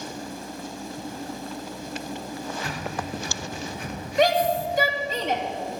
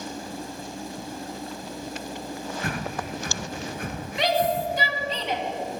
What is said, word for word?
Vista bene!